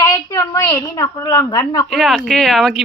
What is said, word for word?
itu mau ini nokro longgan nokro. Iya, oke, sama